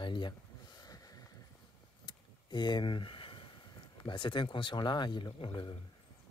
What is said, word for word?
à lire. Et bah, cet inconscient-là, il, on le,